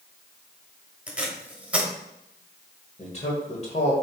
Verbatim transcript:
They took the top